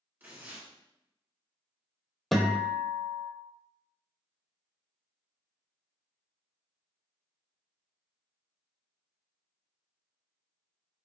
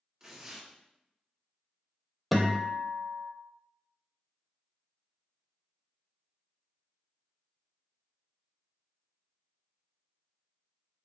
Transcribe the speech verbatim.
(no speech)